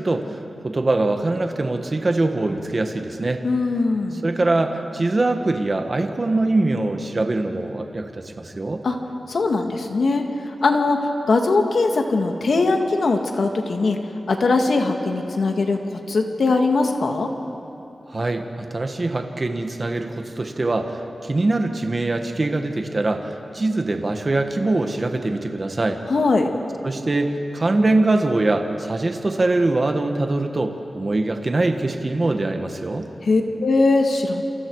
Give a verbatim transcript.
と言葉が分からなくても追加情報を見つけやすいですね。うん。それから地図アプリやアイコンの意味を調べるのも役立ちますよ。あ、そうなんですね。あの、画像検索の提案機能を使うときに、新しい発見につなげるコツってありますか？はい、新しい発見につなげるコツとしては、気になる地名や地形が出てきたら、地図で場所や規模を調べてみてください。はい。そして関連画像やサジェストされるワードをたどると思いがけない景色にも出会えますよ。へえ、知ら